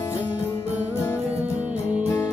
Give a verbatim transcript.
(no speech)